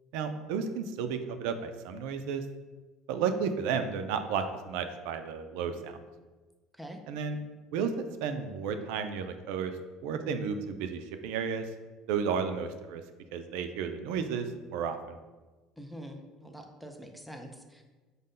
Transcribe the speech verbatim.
Now, those can still be covered up by some noises, but luckily for them, they're not blocked as much by the low sounds. Okay. And then whales that spend more time near the coast, or if they move through busy shipping areas, those are the most at risk because they hear the noises more often. Hmm. Well, that does make sense.